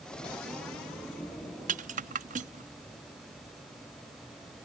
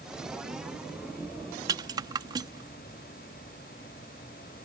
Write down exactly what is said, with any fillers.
(no speech)